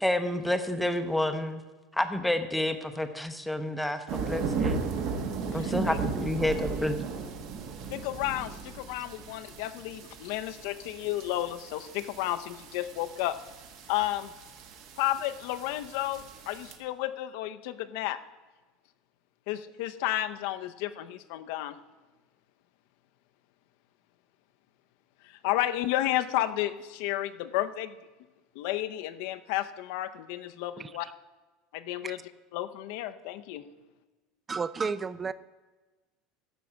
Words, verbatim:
Um, blessings everyone. Happy birthday, Prophet Shonda. God bless you. I'm so happy to be here, Doctor Stick around, stick around. We want to definitely minister to you, Lola. So stick around since you just woke up. Um, Prophet Lorenzo, are you still with us, or you took a nap? His his time zone is different. He's from Ghana. All right, in your hands, Prophet Sherry, the birthday lady, and then Pastor Mark, and then his lovely wife, and then we'll just flow from there. Thank you. Well, Kingdom bless.